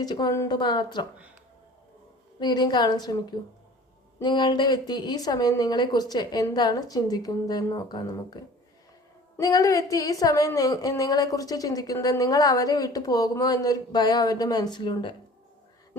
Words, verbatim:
കൊണ്ട് മാത്രം റീഡിംഗ് കാണാൻ ശ്രമിക്കൂ. നിങ്ങളുടെ വ്യക്തി ഈ സമയം നിങ്ങളെക്കുറിച്ച് എന്താണ് ചിന്തിക്കുന്നതെന്ന് നോക്കാം നമുക്ക്. നിങ്ങളുടെ വ്യക്തി ഈ സമയം നിങ്ങളെക്കുറിച്ച് ചിന്തിക്കുന്നത് നിങ്ങൾ അവരെ വിട്ടു പോകുമോ എന്നൊരു ഭയം അവരുടെ മനസ്സിലുണ്ട്.